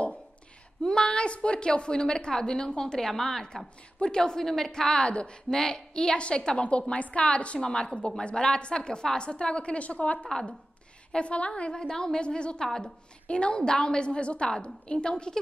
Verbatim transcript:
Mas por que eu fui no mercado e não encontrei a marca? Porque eu fui no mercado, né, e achei que estava um pouco mais caro, tinha uma marca um pouco mais barata. Sabe o que eu faço? Eu trago aquele achocolatado. Aí eu falo, ah, vai dar o mesmo resultado. E não dá o mesmo resultado. Então, o que que